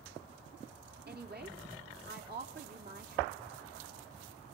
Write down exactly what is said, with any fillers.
Anyway, I offer you my help.